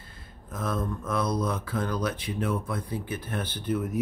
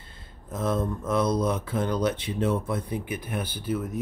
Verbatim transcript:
Um, I'll uh, kind of let you know if I think it has to do with you.